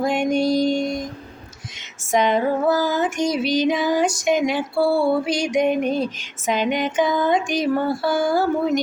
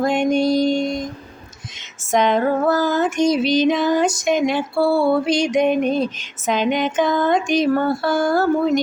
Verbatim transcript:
സർവാധിവിനാശന കോവിദനെ Sanakadi മഹാമുനി